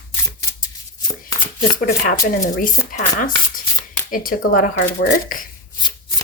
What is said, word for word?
This would have happened in the recent past. It took a lot of hard work.